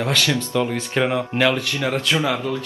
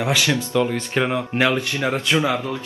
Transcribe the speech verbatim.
Na vašem stolu iskreno ne liči na računar,